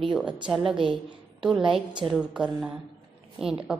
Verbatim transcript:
video अच्छा लगे तो लाइक ज़रूर करना एंड